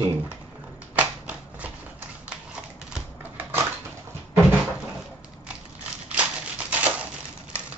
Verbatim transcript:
team.